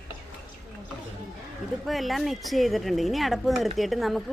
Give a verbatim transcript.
ഇതിപ്പോൾ എല്ലാം മിക്സ് ചെയ്തിട്ടുണ്ട്. ഇനി അടപ്പ് നിർത്തിയിട്ട് നമുക്ക്